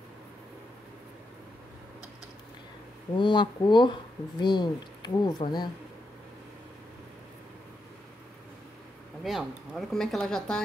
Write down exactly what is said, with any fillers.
Uma cor vinho, uva, né? Tá vendo? Olha como é que ela já tá